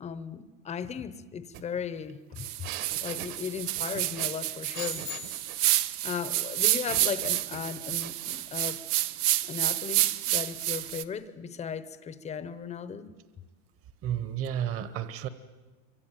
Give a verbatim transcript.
Um, I think it's it's very like it, it inspires me a lot for sure. Uh, do you have like an an, an, uh, an athlete that is your favorite besides Cristiano Ronaldo? Mm, yeah, actually.